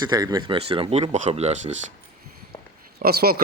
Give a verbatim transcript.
Sizi təqdim etmək istəyirəm. Buyurun, baxa bilərsiniz. Asfalt